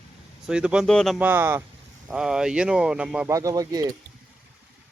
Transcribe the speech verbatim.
so ಇದು ಬಂದು ನಮ್ಮ ಏನು ನಮ್ಮ ಭಾಗವಾಗಿ